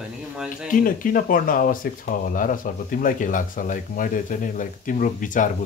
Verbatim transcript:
हैन कि मैले चाहिँ किन किन पढ्न आवश्यक छ होला र सर तिमीलाई के लाग्छ लाइक मैले चाहिँ नि लाइक तिम्रो विचार